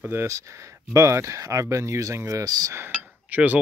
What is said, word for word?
for this, but I've been using this chisel